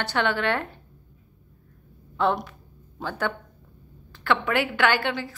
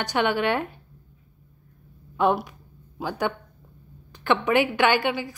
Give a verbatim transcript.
अच्छा लग रहा है। अब मतलब कपड़े ड्राई करने